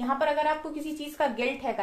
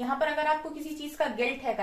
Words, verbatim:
यहाँ पर अगर आपको किसी चीज का गिल्ट है